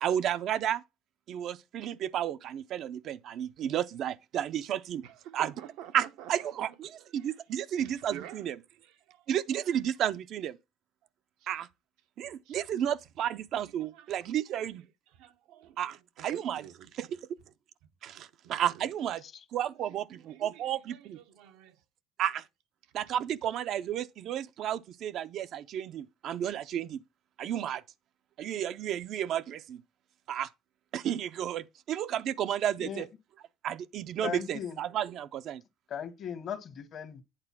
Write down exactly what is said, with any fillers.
I would have rather he was filling paperwork and he fell on the pen and he, he lost his eye. Then they shot him. And, ah, are you mad? Did you see this? Did you see the distance yeah. between them? Did you, did you see the distance between them? Ah, this this is not far distance. So like literally, ah, are you mad? ah, are you mad? To have for all people of all people. Ah, the captain commander is always is always proud to say that yes, I trained him. I'm the one that trained him. Are you mad? Are you are you are you a mad person? Ah. God. Even captain commanders themselves, mm. it did not Thank make sense you. As far as I'm concerned. Thank you. Not to defend